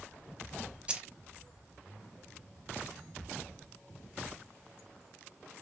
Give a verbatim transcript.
(no speech)